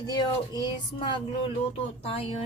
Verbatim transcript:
Video is magluluto tayo